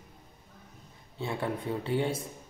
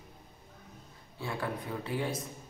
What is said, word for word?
यहाँ कन्फ्यूज, ठीक है।